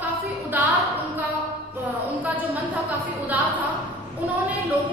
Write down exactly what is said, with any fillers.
काफी उदार उनका उनका जो मन था काफी उदार था। उन्होंने लोगों